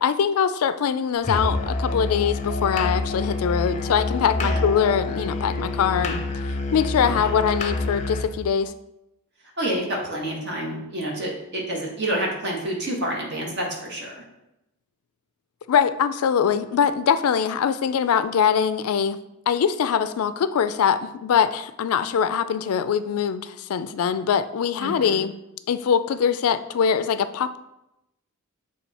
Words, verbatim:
I think I'll start planning those out a couple of days before I actually hit the road so I can pack my cooler and, you know, pack my car and make sure I have what I need for just a few days. Oh, yeah, you've got plenty of time, you know, to it doesn't you don't have to plan food too far in advance, that's for sure. Right, absolutely. But definitely, I was thinking about getting a. I used to have a small cookware set, but I'm not sure what happened to it. We've moved since then, but we had Mhm. a a full cooker set to where it's like a pop